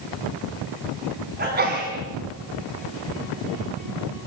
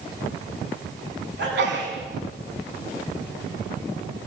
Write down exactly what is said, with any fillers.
(no speech)